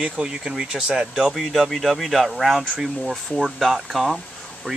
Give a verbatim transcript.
vehicle, you can reach us at w w w dot roundtree moore ford dot com.